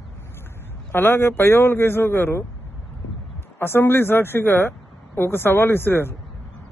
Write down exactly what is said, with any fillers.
అలాగే పయ్యావుల కేశవ్ గారు అసెంబ్లీ సాక్షిగా ఒక సవాల్ ఇసిరారు.